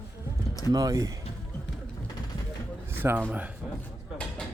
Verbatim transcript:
noi same